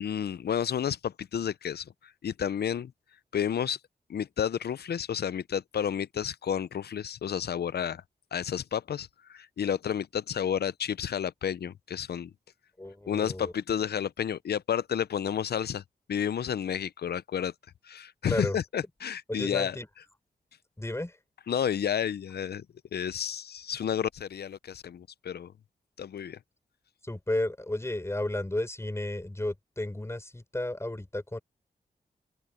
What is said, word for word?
Mm, bueno, son unas papitas de queso. Y también pedimos mitad rufles, o sea, mitad palomitas con rufles, o sea, sabor a, a esas papas. Y la otra mitad sabor a chips jalapeño, que son unas Oh, papitas de jalapeño. Y aparte le ponemos salsa. Vivimos en México, acuérdate. claro. Y Oye, ya, Santi, dime. no, y ya, y ya es, es una grosería lo que hacemos, pero está muy bien. Súper. Oye, hablando de cine, yo tengo una cita ahorita con